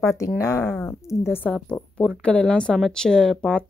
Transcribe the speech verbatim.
பார்த்திங்கன்னா இந்த சா பொருட்கள் எல்லாம் சமைச்ச பாத்திரம்